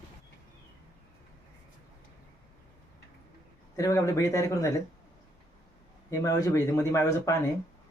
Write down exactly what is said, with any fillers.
तरी मग आपले भजी तयार करून झालेत. हे माळवाची भजी, मध्ये माळवाचं पान आहे,